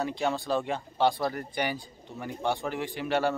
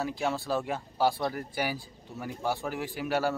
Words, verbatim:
क्या मसला हो गया, पासवर्ड चेंज, तो मैंने पासवर्ड भी सेम डाला।